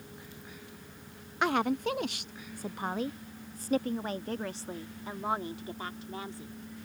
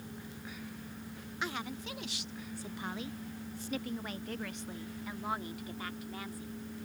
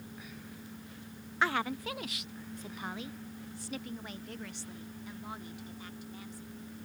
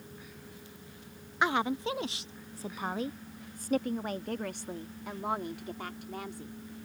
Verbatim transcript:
I haven't finished, said Polly, snipping away vigorously and longing to get back to Mamsie.